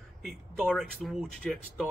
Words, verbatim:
it directs the water jets